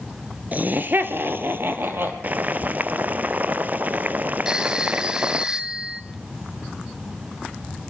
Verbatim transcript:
(no speech)